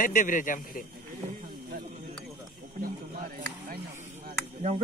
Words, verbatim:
देवरे जाम फिरे